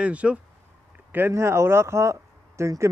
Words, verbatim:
نشوف كأنها أوراقها تنكمش.